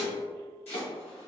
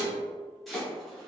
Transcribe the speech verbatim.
(no speech)